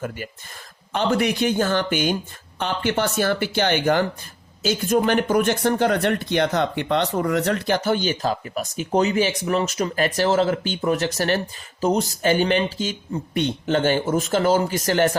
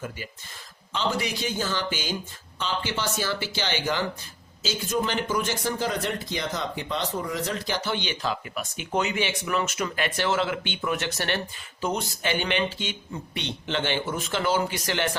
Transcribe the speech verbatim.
कर दिया। अब देखिए यहाँ पे आपके पास यहाँ पे क्या आएगा, एक जो मैंने प्रोजेक्शन का रिजल्ट किया था आपके पास, और रिजल्ट क्या था, ये था आपके पास कि कोई भी x बिलोंग्स टू h है और अगर p प्रोजेक्शन है तो उस एलिमेंट की p लगाएं और उसका नॉर्म किससे लेस